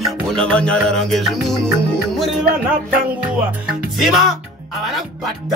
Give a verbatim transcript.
Una manyara range zimumu muri vanapangua zima avana